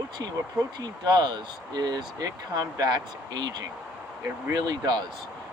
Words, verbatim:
Protein, what protein does is it combats aging. It really does.